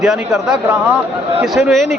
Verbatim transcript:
ਨਹੀਂ ਕਰਦਾ ਗਰਾਹਾਂ ਕਿਸੇ ਨੂੰ ਇਹ ਨਹੀਂ